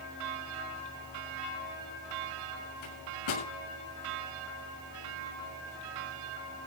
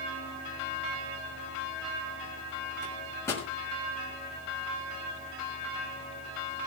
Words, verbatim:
(no speech)